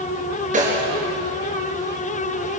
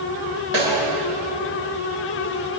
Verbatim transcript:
(no speech)